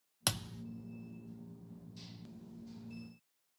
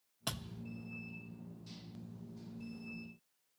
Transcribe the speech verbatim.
(no speech)